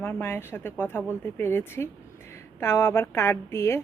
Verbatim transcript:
আমার মায়ের সাথে কথা বলতে পেরেছি, তাও আবার কার্ড দিয়ে।